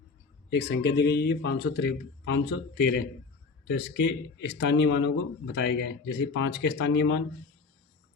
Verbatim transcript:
एक संख्या दी गई है पाँच सौ तिरे पाँच सौ तेरह, तो इसके स्थानीय मानों को बताया गया है। जैसे पाँच के स्थानीय मान